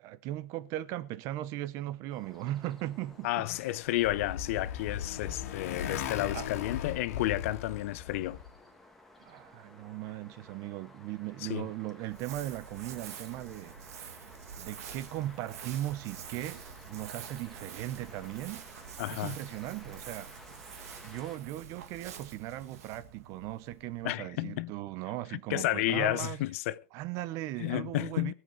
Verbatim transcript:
Aquí un cóctel campechano sigue siendo frío, amigo. Ah, es es frío allá, sí, aquí es, este, de este lado es caliente. En Culiacán también es frío. Ah, no manches, amigo. Mi- me- Sí. lo- lo- el tema de la comida, el tema de, de qué compartimos y qué nos hace diferente también, es Ajá. impresionante. O sea, yo, yo, yo quería cocinar algo práctico, no sé qué me ibas a decir tú, ¿no? Así como, pues nada Quesadillas, no más, sé. ándale, algo, un huevito